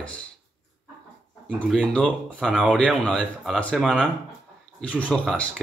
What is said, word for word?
incluyendo zanahoria una vez a la semana y sus hojas, que